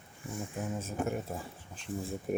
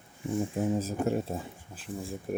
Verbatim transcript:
Напевно закрита, машина закрита.